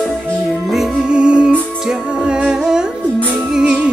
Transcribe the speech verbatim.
You need me.